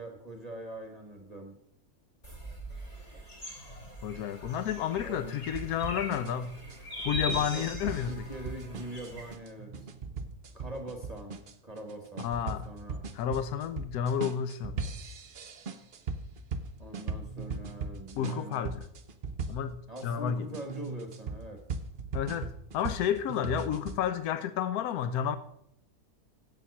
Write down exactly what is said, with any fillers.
Koca ayağa inanırdım. Koca ayak. Bunlar da hep Amerika'da. Türkiye'deki canavarlar nerede abi? Full yabani yerler mi? Türkiye'deki full yabani, evet. Karabasan. Karabasan. Aa, Karabasan'ın canavar olduğunu düşünüyorum. Ondan sonra... Uyku felci. Ama aslında canavar gibi. Uyku felci oluyor sana, evet. Evet evet. Ama şey yapıyorlar ya, uyku felci gerçekten var ama canavar...